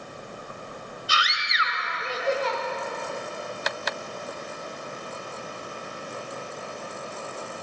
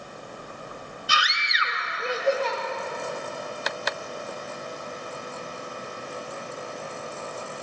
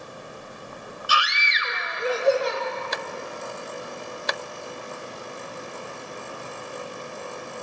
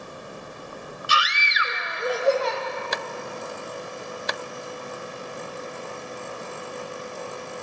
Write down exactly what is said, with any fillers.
(no speech)